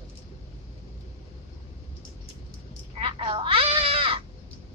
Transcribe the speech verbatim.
Uh-oh. Ah!